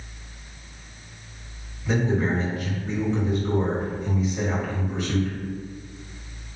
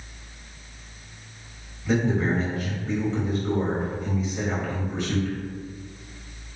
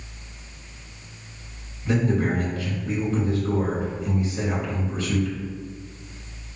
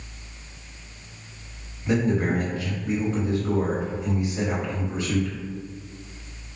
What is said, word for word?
Then the Baron gently opened his door, and we set out in pursuit.